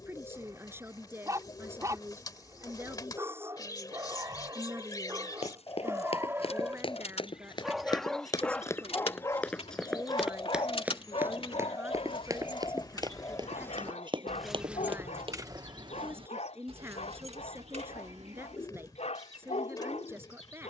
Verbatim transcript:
Pretty soon I shall be dead, I suppose, and there'll be uh, another year. And all ran down, but oh, disappointment. All mine proved to be only the half of a broken teacup with a pattern on it in golden lilac. He was kept in town till the second train, and that was late, so we have only just got back.